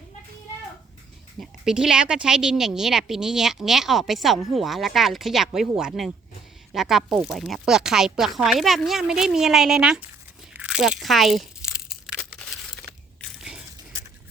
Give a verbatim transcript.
ปีที่แล้วก็ใช้ดินอย่างนี้แหละปีนี้แงะแงะออกไปสองหัวแล้วก็ขยักไว้หัวหนึ่งแล้วก็ปลูกอย่างเงี้ยเปลือกไข่เปลือกหอยแบบเนี้ยไม่ได้มีอะไรเลยนะเปลือกไข่